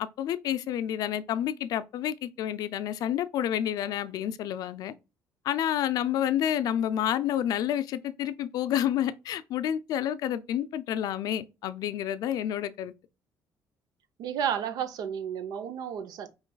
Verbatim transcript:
அப்பவே பேச வேண்டியதானே! தம்பிக்கிட்ட அப்பவே கேட்க வேண்டியதானே! சண்ட போட வேண்டியதானே! அப்படின்னு சொல்லுவாங்க. ஆனா, நம்ம வந்து நம்ம மாறுன ஒரு நல்ல விஷயத்த திருப்பி போகாம முடிஞ்ச அளவுக்கு அத பின்பற்றலாமே! அப்படிங்கிறது தான் என்னோட கருத்து. மிக அழகா சொன்னீங்க. மௌனம் ஒரு சத்